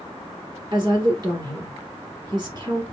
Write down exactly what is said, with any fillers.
As I looked on him, his countenance